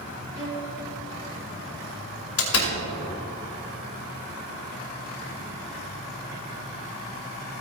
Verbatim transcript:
(no speech)